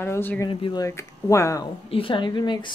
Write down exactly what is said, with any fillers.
Shadows are gonna be like, wow, you can't even make